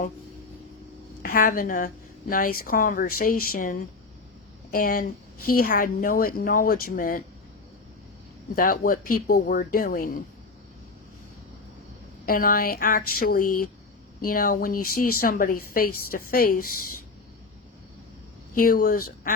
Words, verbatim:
having a nice conversation, and he had no acknowledgement that what people were doing. And I actually, you know, when you see somebody face to face, he was